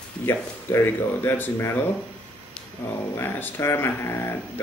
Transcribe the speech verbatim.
Yep, there you go. That's the medal. Uh, last time I had the